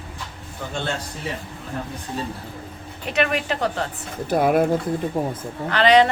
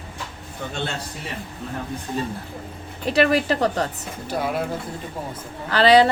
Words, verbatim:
সকালে আসছিলেন না আপনি ছিলেন না এটার ওয়েটটা কত আছে এটা আড়াই আনা থেকে একটু কম আছে আড়াই আনা